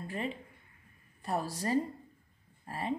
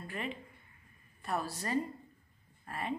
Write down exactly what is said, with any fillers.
hundred, thousand and